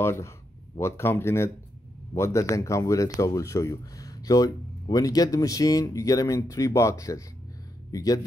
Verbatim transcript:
what comes in it, what doesn't come with it, so we'll show you. So when you get the machine, you get them in three boxes. You get